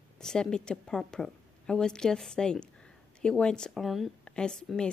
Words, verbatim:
said Mister Popper. "I was just saying," he went on, as Miss